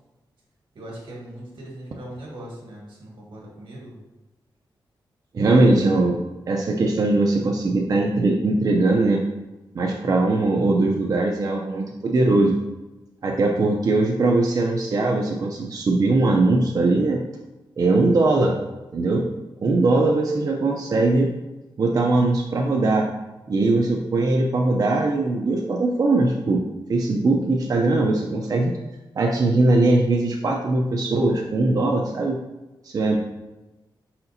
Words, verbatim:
Eu acho que é muito interessante para um negócio, né? Você não concorda comigo? Realmente, eu- essa questão de você conseguir estar entregando, né, mais para um ou dois lugares é algo muito poderoso. Até porque hoje, para você anunciar, você conseguir subir um anúncio ali, né, é um dólar, entendeu? Com um dólar você já consegue botar um anúncio para rodar. E aí você põe ele para rodar em duas plataformas, tipo Facebook e Instagram. Você consegue estar atingindo ali, às vezes, quatro mil pessoas com um dólar, sabe? Isso é